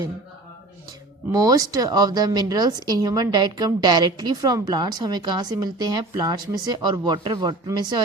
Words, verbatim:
Most of the minerals in human diet come directly from plants, हमें कहाँ से मिलते हैं? प्लांट्स में से, और वाटर वाटर में से, और